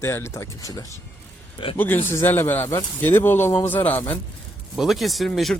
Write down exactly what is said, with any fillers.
değerli takipçiler. Bugün sizlerle beraber Gelibolu olmamıza rağmen Balıkesir'in meşhur